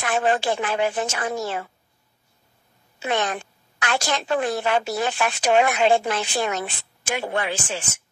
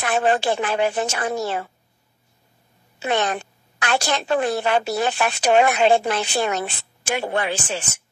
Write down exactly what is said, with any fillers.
I will get my revenge on you. Man, I can't believe our B F F Dora hurted my feelings. Don't worry sis,